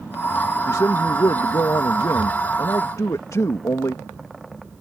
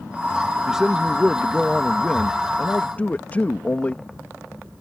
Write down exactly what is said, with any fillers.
He sends me word to go on again, and I'll do it too, only